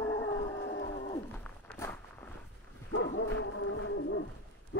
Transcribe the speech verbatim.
(no speech)